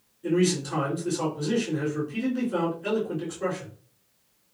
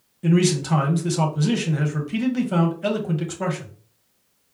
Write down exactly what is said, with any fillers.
In recent times, this opposition has repeatedly found eloquent expression.